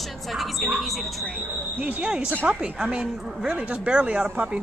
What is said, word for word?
So I think he's going to be easy to train. He's yeah, he's a puppy. I mean, really, just barely out of puppy.